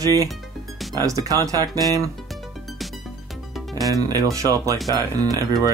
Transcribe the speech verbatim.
as the contact name, and it'll show up like that in everywhere